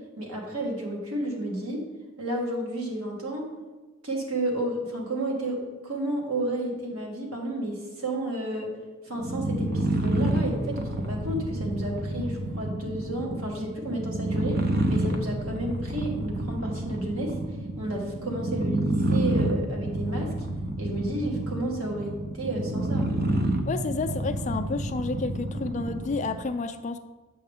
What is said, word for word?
Mais après, avec du recul, je me dis, là aujourd'hui j'ai vingt ans, qu'est-ce que, au- enfin, comment était, comment aurait été ma vie, pardon, mais sans, euh, enfin, sans cette épistémologie-là. Et en fait, on se rend pas compte que ça nous a pris, je crois, deux ans, enfin, je sais plus combien de temps ça a duré, mais ça nous a quand même pris une grande partie de notre jeunesse. On a f- commencé le lycée euh, avec des masques, et je me dis, comment ça aurait été euh, sans ça? Ouais, c'est ça, c'est vrai que ça a un peu changé quelques trucs dans notre vie. Après, moi, je pense